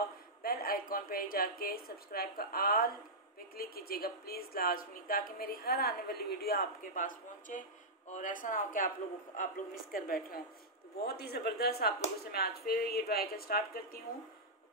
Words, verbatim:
Bell icon पे जाके subscribe का ऑल पे क्लिक कीजिएगा प्लीज़ लाजमी, ताकि मेरी हर आने वाली वीडियो आपके पास पहुंचे और ऐसा ना हो कि आप लोगों आप लोग मिस कर बैठे हैं। तो बहुत ही ज़बरदस्त आप लोगों से मैं आज फिर ये ट्राई कर स्टार्ट करती हूँ।